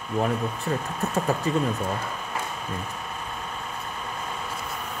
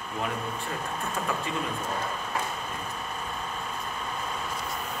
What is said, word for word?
요 안에도 칠을 탁탁탁탁 찍으면서 네.